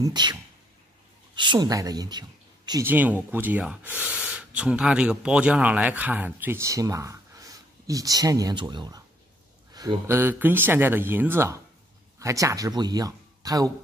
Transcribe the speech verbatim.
银亭，宋代的银亭，距今我估计啊，从它这个包浆上来看，最起码一千年左右了。呃，跟现在的银子啊，还价值不一样，它有